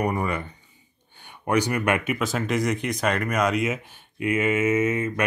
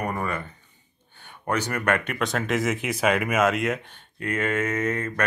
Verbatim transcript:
On हो रहा है। और इसमें बैटरी परसेंटेज देखिए साइड में आ रही है, ये